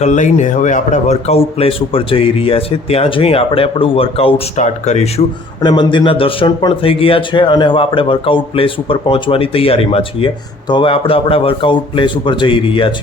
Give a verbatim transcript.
લઈને હવે આપણે વર્કઆઉટ પ્લેસ ઉપર જઈ રહ્યા છે। ત્યાં જઈ આપણે આપણું વર્કઆઉટ સ્ટાર્ટ કરીશું અને મંદિરના દર્શન પણ થઈ ગયા છે અને હવે આપણે વર્કઆઉટ પ્લેસ ઉપર પહોંચવાની તૈયારીમાં છીએ। તો હવે આપણે આપણા વર્કઆઉટ પ્લેસ ઉપર જઈ રહ્યા છીએ।